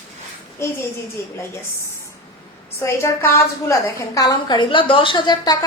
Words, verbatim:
এই যে এই যে এগুলা, ইয়েস। সো এটার কাজগুলা দেখেন, কালামকারী, এগুলা দশ হাজার টাকা